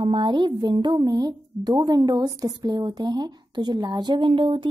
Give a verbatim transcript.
हमारी विंडो में दो विंडोज़ डिस्प्ले होते हैं, तो जो लार्जर विंडो होती